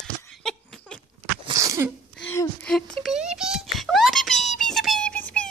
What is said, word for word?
The baby. Oh, the baby, the baby, the baby.